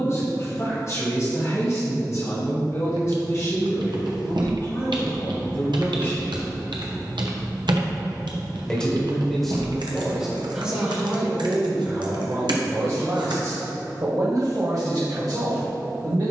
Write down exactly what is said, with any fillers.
Multiple factories to hasten the time when buildings and machinery will be piled upon the rubbish heap. In the midst of the forest has a high earning power while the forest lasts, but when the forest is cut off, the